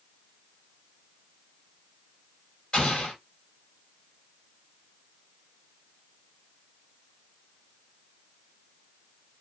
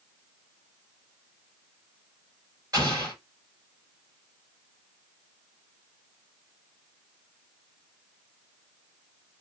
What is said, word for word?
(no speech)